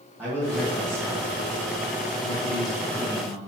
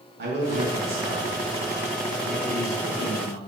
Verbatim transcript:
I will get this.